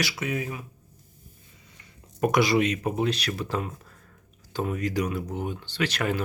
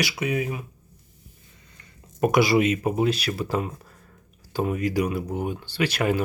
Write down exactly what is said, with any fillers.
книжкою йому. Покажу її поближче, бо там в тому відео не було видно. Звичайно.